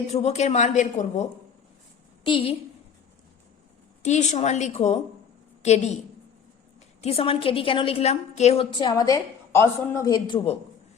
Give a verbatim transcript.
ধ্রুবকের মান বের করব। টি টি সমান লিখো কেডি। টি সমান কেডি কেন লিখলাম? কে হচ্ছে আমাদের অশূন্য ভেদ ধ্রুবক।